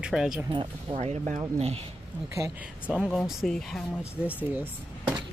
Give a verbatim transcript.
treasure hunt right about now. Okay, so I'm gonna see how much this is.